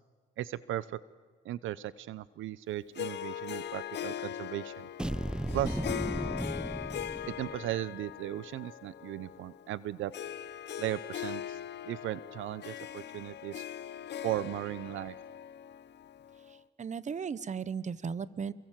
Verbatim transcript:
It's a perfect intersection of research, innovation, and practical conservation. Plus, it emphasizes that the ocean is not uniform. Every depth layer presents different challenges, opportunities for marine life. Another exciting development